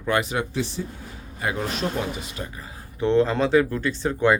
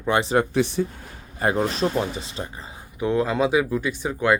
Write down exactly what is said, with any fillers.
Price রাখতেছি এগারোশো পঞ্চাশ টাকা। তো আমাদের বুটিক্সের কয়েক